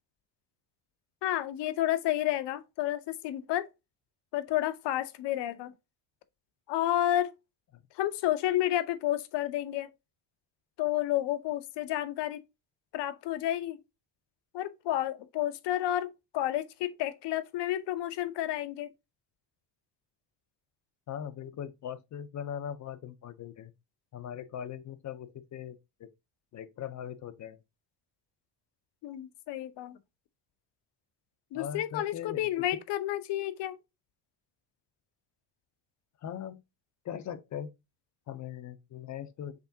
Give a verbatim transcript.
हाँ, ये थोड़ा सही रहेगा, थोड़ा सा सिंपल पर थोड़ा फास्ट भी रहेगा। और हम सोशल मीडिया पे पोस्ट कर देंगे तो लोगों को उससे जानकारी प्राप्त हो जाएगी। और पो, पोस्टर और कॉलेज के टेक क्लब्स में भी प्रमोशन कराएंगे। हाँ बिल्कुल, पोस्टर्स बनाना बहुत इम्पोर्टेंट है। हमारे कॉलेज में सब उसी से लाइक प्रभावित होते हैं। हम्म, सही कहा। और दूसरे कॉलेज वैसे को भी इनवाइट करना चाहिए क्या? हाँ, कर सकते हैं। हमें नए